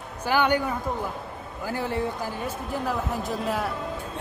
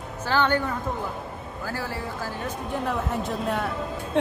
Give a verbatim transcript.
السلام عليكم ورحمة الله. وأنا ولا يقال رئيس الجنة وحن جوجنا